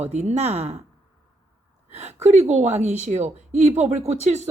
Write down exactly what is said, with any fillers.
어딨나? 그리고 왕이시여, 이 법을 고칠 수